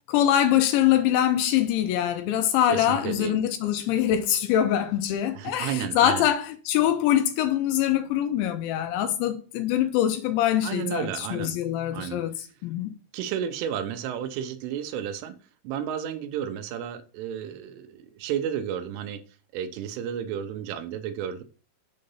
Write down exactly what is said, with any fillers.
Kolay başarılabilen bir şey değil yani. Biraz hâlâ Kesinlikle değil. üzerinde çalışma gerektiriyor bence. Aynen, aynen. Zaten çoğu politika bunun üzerine kurulmuyor mu yani? Aslında d dönüp dolaşıp hep aynı şeyi Aynen öyle, tartışıyoruz aynen, yıllardır. aynen. Evet. Hı hı. Ki şöyle bir şey var, mesela o çeşitliliği söylesen, ben bazen gidiyorum mesela, eee, şeyde de gördüm, hani, eee, kilisede de gördüm, camide de gördüm.